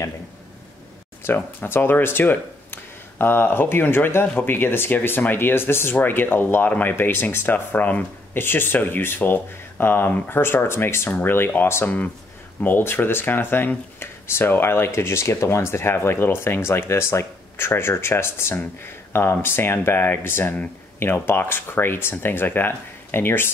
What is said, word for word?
ending. So that's all there is to it. I uh, hope you enjoyed that. Hope you get this gave you some ideas. This is where I get a lot of my basing stuff from. It's just so useful. Um, Hurst Arts makes some really awesome molds for this kind of thing. So I like to just get the ones that have like little things like this, like treasure chests and um, sandbags and, you know, box crates and things like that. And you're